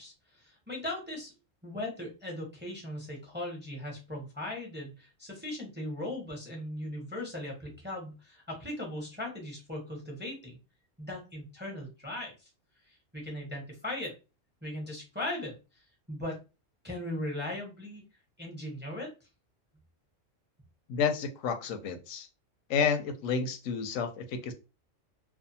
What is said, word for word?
I doubt this whether educational psychology has provided sufficiently robust and universally applicab- applicable strategies for cultivating that internal drive. We can identify it, we can describe it, but can we reliably engineer it? That's the crux of it. And it links to self